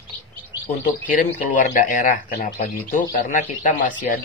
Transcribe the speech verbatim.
untuk kirim keluar daerah. Kenapa gitu? Karena kita masih ada